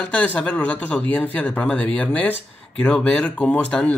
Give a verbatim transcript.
Falta de saber los datos de audiencia del programa de viernes. Quiero ver cómo están